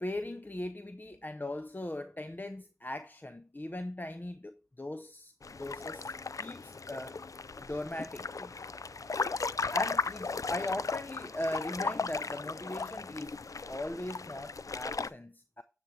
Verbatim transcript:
pairing creativity and also tendence action, even tiny d- those doses keeps uh, dramatically. And it, I oftenly uh, remind that the motivation is always not absence.